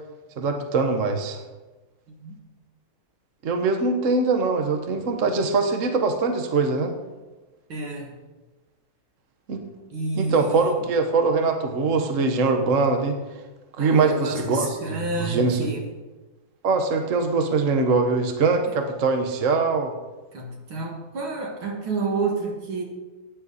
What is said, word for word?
se adaptando mais. Eu mesmo não tenho ainda não, mas eu tenho vontade. Isso facilita bastante as coisas, né? É, Então, fora o que? Fora o Renato Russo, Legião Urbana ali, o que mais que você gosto de gosta? Gênesis. Skank, Ó, você tem uns gostos mais ou menos igual, viu? Skank, Capital Inicial. Capital. Qual é aquela outra que